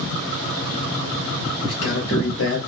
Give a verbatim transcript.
We've got to bury that.